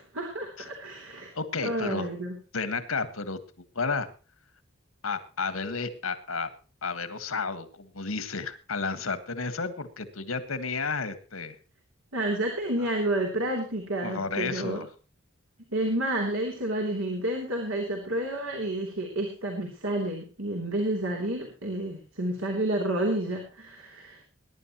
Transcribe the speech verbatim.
Ok, Ay, pero no. ven acá, pero tú para a, haber, de- a, a- haber osado, como dices, a lanzarte en esa porque tú ya tenías, este, Claro, ya tenía algo de práctica, por pero eso, es más, le hice varios intentos a esa prueba y dije, esta me sale. Y en vez de salir, eh, se me salió la rodilla.